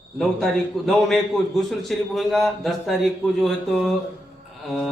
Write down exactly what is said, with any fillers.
नौ तारीख को नौ मई को गुस्ल शरीफ होगा, दस तारीख को जो है तो